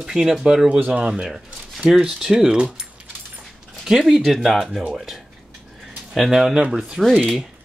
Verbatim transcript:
peanut butter was on there. Here's two. Gibby did not know it. And now number three,